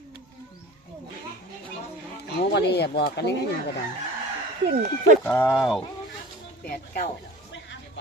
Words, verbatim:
โอ้วันนี้บอกกันนี่ก็ได้เก้าแปดเก้า